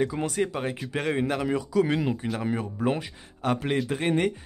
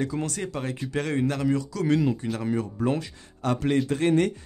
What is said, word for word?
J'ai commencé par récupérer une armure commune, donc une armure blanche, appelée Draenei,